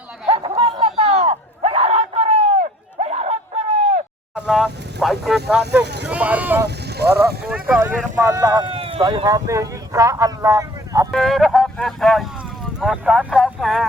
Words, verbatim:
পাইতে থানে মারনা বরং জয়ের মালা জয় হবে ইনশাআল্লাহ। আপনার হবে জয় ও